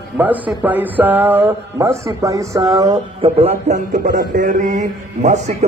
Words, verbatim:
Masih Faisal, masih Faisal, ke belakang kepada Ferry, masih ke